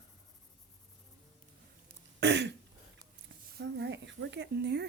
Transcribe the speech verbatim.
All right, we're getting there.